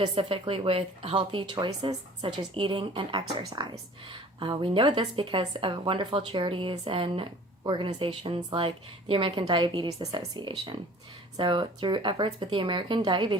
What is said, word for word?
specifically with healthy choices such as eating and exercise. Uh, we know this because of wonderful charities and organizations like the American Diabetes Association. So through efforts with the American Diabetes